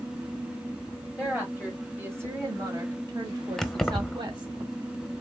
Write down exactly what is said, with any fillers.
Thereafter, the Assyrian monarch turned towards the southwest.